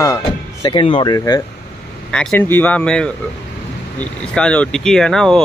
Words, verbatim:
Second model है। Accent Viva में इसका जो डिक्की है ना वो